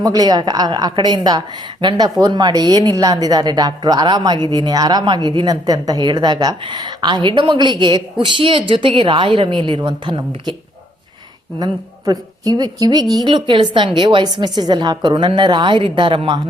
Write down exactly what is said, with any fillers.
ಮಗಳಿಗೆ ಆ ಕಡೆಯಿಂದ ಗಂಡ ಫೋನ್ ಮಾಡಿ ಏನಿಲ್ಲ ಅಂದಿದ್ದಾರೆ ಡಾಕ್ಟ್ರು, ಆರಾಮಾಗಿದ್ದೀನಿ ಆರಾಮಾಗಿದ್ದೀನಿ ಅಂತೆ ಅಂತ ಹೇಳಿದಾಗ ಆ ಹೆಣ್ಣು ಮಗಳಿಗೆ ಖುಷಿಯ ಜೊತೆಗೆ ರಾಯರ ಮೇಲಿರುವಂಥ ನಂಬಿಕೆ ನನ್ನ ಕಿವಿ ಕಿವಿಗೆ ಈಗಲೂ ಕೇಳಿಸ್ದಂಗೆ ವಾಯ್ಸ್ ಮೆಸೇಜಲ್ಲಿ ಹಾಕೋರು, ನನ್ನ ರಾಯರಿದ್ದಾರಮ್ಮ.